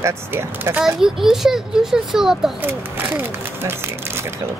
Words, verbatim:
That's, yeah, that's uh, you, you should you should fill up the whole tube. Let's see if we can fill it.